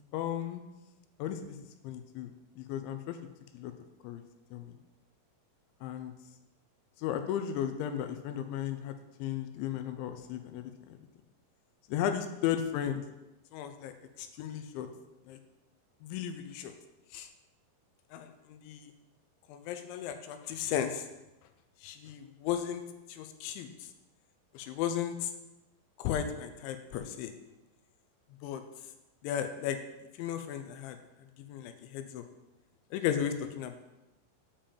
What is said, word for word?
Um, I want to say this is funny too because I'm sure she took a lot of courage to tell me. And so I told you there was a time that a friend of mine had to change the way my number was saved and everything and everything. So they had this third friend. Someone was like extremely short, like really, really short. And in the conventionally attractive sense, she wasn't, she was cute, but she wasn't quite my type per se. But there, like female friends I had had given me like a heads up. You guys always talking about